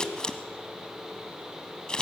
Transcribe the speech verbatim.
(no speech)